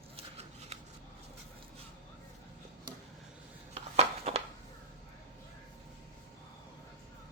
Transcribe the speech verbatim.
(no speech)